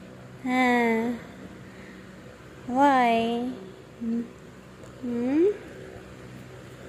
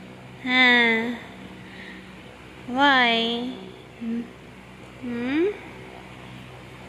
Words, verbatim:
Huh? Why? Hmm?